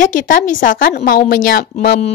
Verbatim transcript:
kita misalkan mau menya, mem,